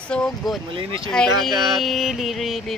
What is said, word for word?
So good. Malinis yung I dagat. really, really